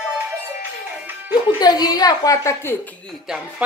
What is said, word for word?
You could tell you, you are quite a cake.